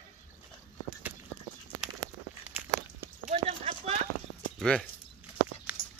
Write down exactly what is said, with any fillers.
부반장 바빠? 왜?